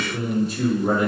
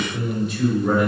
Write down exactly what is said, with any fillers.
between two running